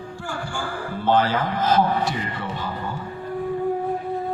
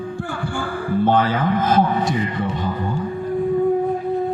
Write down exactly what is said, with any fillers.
মায়ার হক টের পাবো।